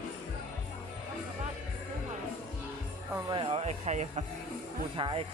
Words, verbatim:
เอาไปเอาไอ้ใครบูชาไอ้